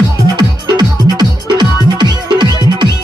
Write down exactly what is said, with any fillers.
(no speech)